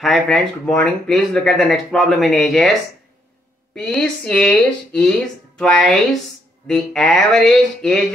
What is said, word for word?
Hi friends, good morning. Please look at the next problem in ages. P's age is twice the average age